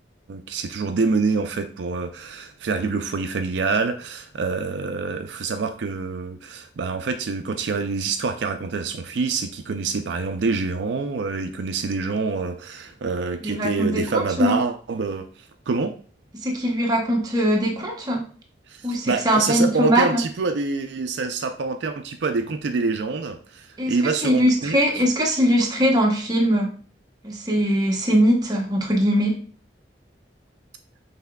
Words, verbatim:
Heu, qui s'est toujours démené en fait pour, heu, faire vivre le foyer familial. Heu, faut savoir que, bah, en fait, heu, quand il les histoires qu'il racontait à son fils, c'est qu'il connaissait par exemple des géants, heu, il connaissait des gens, heu heu, qui Il étaient, raconte heu, des des femmes à contes, non? barbe, heu comment? C'est qu'il lui raconte, heu, des contes? Ou c'est que Bah, c'est un ça peu s'apparentait un mythomane? petit peu à des ça s'apparentait un petit peu à des contes et des légendes et Est-ce il que va se c'est rendre illustré compte est-ce que c'est illustré dans le film, ces ces «mythes» entre guillemets?